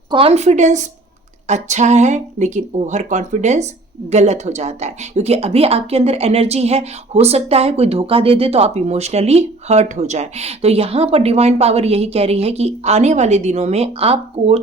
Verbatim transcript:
Confidence अच्छा है लेकिन ओवर कॉन्फिडेंस गलत हो जाता है, क्योंकि अभी आपके अंदर एनर्जी है, हो सकता है कोई धोखा दे दे तो आप इमोशनली हर्ट हो जाए। तो यहाँ पर डिवाइन पावर यही कह रही है कि आने वाले दिनों में आपको